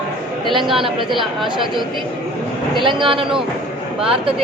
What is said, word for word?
తెలంగాణ ప్రజల ఆశాజ్యోతి. తెలంగాణను భారతదేశ